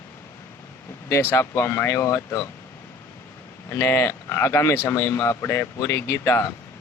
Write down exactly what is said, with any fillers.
ઉપદેશ આપવામાં આવ્યો હતો અને આગામી સમયમાં આપણે પૂરી ગીતા